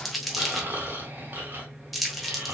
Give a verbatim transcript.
(no speech)